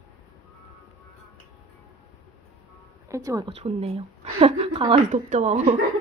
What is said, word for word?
일찍 오니까 좋네요. 강아지 독점하고.